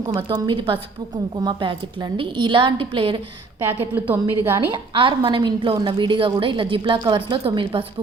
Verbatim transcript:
కుంకుమ తొమ్మిది పసుపు కుంకుమ ప్యాకెట్లు అండి. ఇలాంటి ప్లే ప్యాకెట్లు తొమ్మిది కానీ ఆర్ మనం ఇంట్లో ఉన్న విడిగా కూడా ఇలా జిప్లా కవర్స్లో తొమ్మిది పసుపు